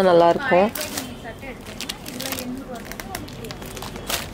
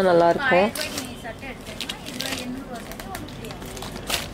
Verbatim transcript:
நல்லா இருக்கும்.